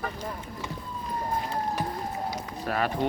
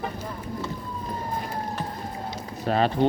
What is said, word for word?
สาธุ